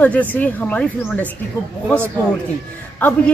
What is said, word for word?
वजह से हमारी फिल्म इंडस्ट्री को बहुत सपोर्ट थी। अब ये